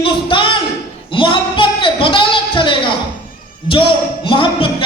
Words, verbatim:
हिंदुस्तान मोहब्बत के बदौलत चलेगा, जो मोहब्बत